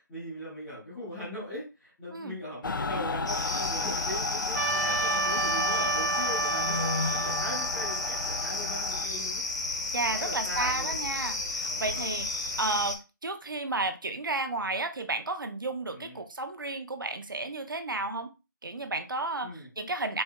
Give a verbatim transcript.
Vì là mình ở cái khu Hà Nội ấy, đợt Ừm. mình ở cái đầu Hà Nội xong rồi cái cái cái ở đầu xuôi của Hà Nội nó phải hai mươi cây, cách phải hai mươi ba mươi cây luôn ấy. Chà, Rất rất là là xa xa đó luôn. nha. Vậy thì, ờ, trước khi mà chuyển ra ngoài á, thì bạn có hình dung được cái Ừm. cuộc sống riêng của bạn sẽ như thế nào hông? Kiểu như, bạn có, ơ, Ừm. những cái hình ảnh